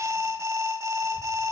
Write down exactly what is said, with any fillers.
(no speech)